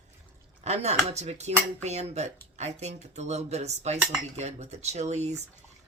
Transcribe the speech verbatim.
I'm not much of a cumin fan, but I think that the little bit of spice will be good with the chilies